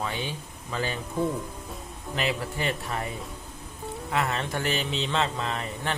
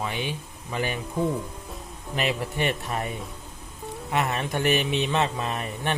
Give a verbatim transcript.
หอยแมลงภู่ในประเทศไทยอาหารทะเลมีมากมายนั่น